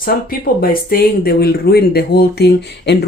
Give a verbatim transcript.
Some people, by staying, they will ruin the whole thing and